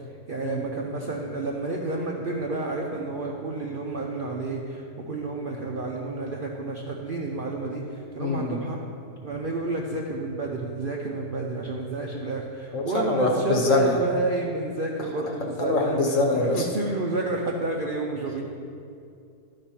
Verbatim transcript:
يعني لما كان مثلا لما لما كبرنا بقى عرفنا ان هو كل اللي هم قالوا عليه وكل هم اللي كانوا بيعلمونا اللي احنا كناش قابلين المعلومه دي كانوا هم عندهم حق. لما يجي يقول لك ذاكر من بدري ذاكر من بدري عشان ما تزنقش في الاخر. وانا بحب الزنقه بقى ايه بنذاكر برضه. انا بحب الزنقه بس. بنذاكر لحد اخر يوم مش واخدين